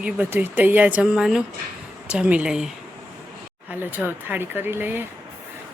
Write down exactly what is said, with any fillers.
એ બધું તૈયાર જમવાનું જમી લઈએ. હાલો જો થાળી કરી લઈએ.